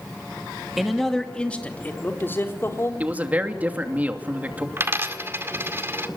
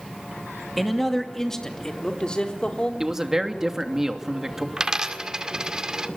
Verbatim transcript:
In another instant, it looked as if the whole... It was a very different meal from Victoria.